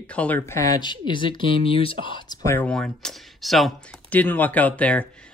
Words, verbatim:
color patch. Is it game use? Oh, it's player worn. So didn't luck out there.